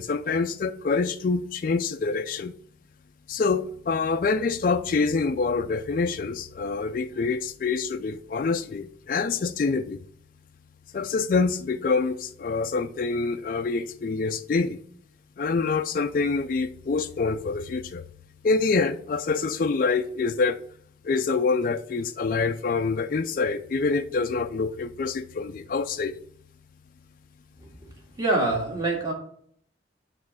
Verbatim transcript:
sometimes the courage to change the direction. So, uh, when we stop chasing borrowed definitions, uh, we create space to live honestly and sustainably. Success then becomes uh, something uh, we experience daily and not something we postpone for the future. In the end, a successful life is that is the one that feels aligned from the inside, even if it does not look impressive from the outside. Yeah, like uh,